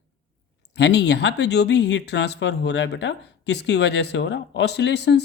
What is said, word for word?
यानी यहाँ पे जो भी हीट ट्रांसफ़र हो रहा है बेटा किसकी वजह से हो रहा है, ऑसिलेशन